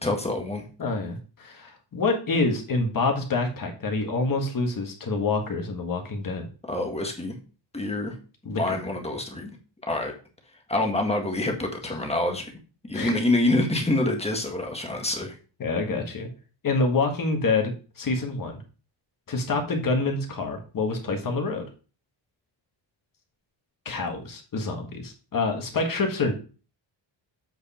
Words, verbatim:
Tell someone. Oh yeah. What is in Bob's backpack that he almost loses to the walkers in The Walking Dead? Uh, whiskey, beer, wine, Liquor. one of those three. All right. I don't. I'm not really hip with the terminology. You, you know, you know, you know, you know the gist of what I was trying to say. Yeah, I got you. In The Walking Dead season one, to stop the gunman's car, what was placed on the road? Cows, zombies. Uh, spike strips are